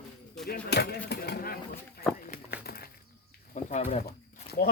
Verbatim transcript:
คนชายไม่ได้ปะ